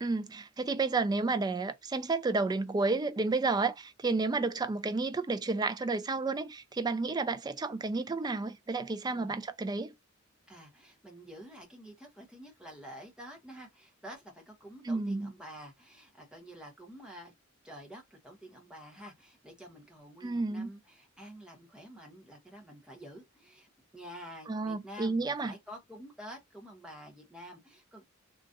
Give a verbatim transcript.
Ừm, thế thì bây giờ nếu mà để xem xét từ đầu đến cuối đến bây giờ ấy, thì nếu mà được chọn một cái nghi thức để truyền lại cho đời sau luôn ấy, thì bạn nghĩ là bạn sẽ chọn cái nghi thức nào ấy? Với lại vì sao mà bạn chọn cái đấy? À, mình giữ lại cái nghi thức là thứ nhất là lễ Tết đó ha. Tết là phải có cúng tổ tiên Ừm. ông bà, à, coi như là cúng, a, trời đất rồi tổ tiên ông bà ha, để cho mình cầu nguyên một Ừm. năm an lành, khỏe mạnh là cái đó mình phải giữ. Nhà Ờ, Việt ý Nam nghĩa là mà. phải có cúng Tết, cúng ông bà Việt Nam, có